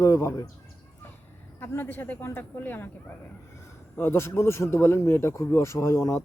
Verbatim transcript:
পাবে? আপনাদের সাথে কন্ট্যাক্ট করলে আমাকে পাবে। দর্শক বন্ধু শুনতে পেলেন, মেয়েটা খুবই অসহায়, অনাথ।